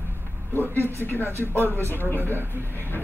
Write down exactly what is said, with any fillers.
Don't eat chicken and chip always in Ramadan.